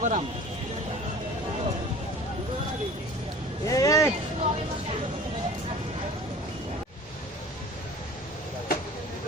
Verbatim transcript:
Param. Eh.